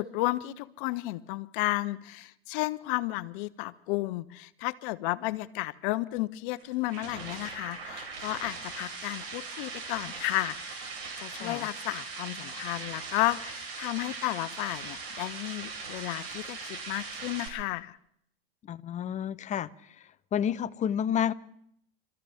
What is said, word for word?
จุดร่วมที่ทุกคนเห็นตรงกัน เช่นความหวังดีต่อกลุ่ม ถ้าเกิดว่าบรรยากาศเริ่มตึงเครียดขึ้นมาเมื่อไหร่เนี่ยนะคะ ก็อาจจะพักการพูดคุยไปก่อนค่ะ จะช่วยรักค่ะษาความสัมพันธ์แล้วก็ทำให้แต่ละฝ่ายเนี่ยได้มีเวลาที่จะคิดมากขึ้นนะคะอ๋อค่ะวันนี้ขอบคุณมากๆ